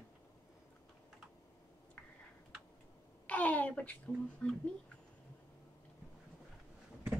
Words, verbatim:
Hey, but you won't find me.